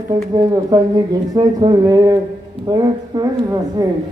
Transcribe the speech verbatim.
Wenn wir von der Gesellschaft wäre,